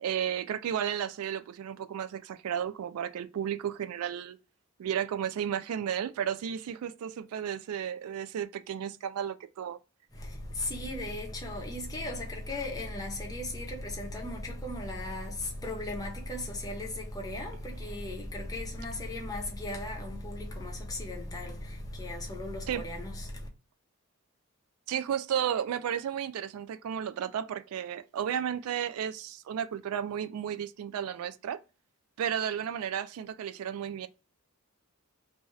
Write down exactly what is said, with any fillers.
Eh, creo que igual en la serie lo pusieron un poco más exagerado como para que el público general viera como esa imagen de él, pero sí, sí, justo supe de ese, de ese pequeño escándalo que tuvo. Sí, de hecho, y es que, o sea, creo que en la serie sí representan mucho como las problemáticas sociales de Corea, porque creo que es una serie más guiada a un público más occidental que a solo los Sí, coreanos. sí, justo me parece muy interesante cómo lo trata porque obviamente es una cultura muy, muy distinta a la nuestra, pero de alguna manera siento que lo hicieron muy bien